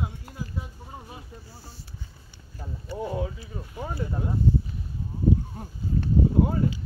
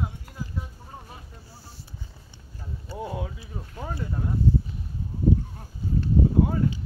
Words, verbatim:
Oh, hold it. Hold it.